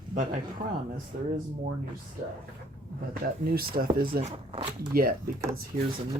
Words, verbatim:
But I promise there is more new stuff. But that new stuff isn't yet, because here's another